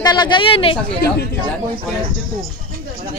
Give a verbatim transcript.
Talaga yan eh.